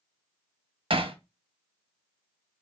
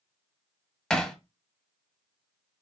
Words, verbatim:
(no speech)